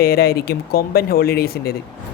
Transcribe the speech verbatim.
പേരായിരിക്കും കൊമ്പൻ ഹോളിഡേയ്സിൻ്റേത്.